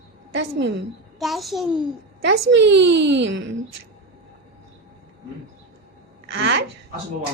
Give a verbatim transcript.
Tasmim Tasmim Tasmim আর